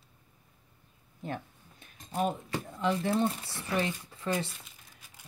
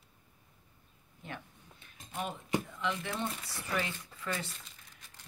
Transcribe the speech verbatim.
Yeah, I'll, I'll demonstrate first